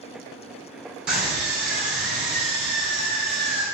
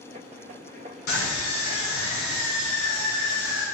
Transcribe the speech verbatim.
(no speech)